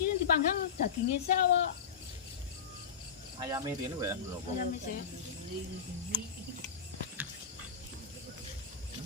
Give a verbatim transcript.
Ini dipanggang dagingnya sawo. Ayamnya ini berapa? Ayamnya sih.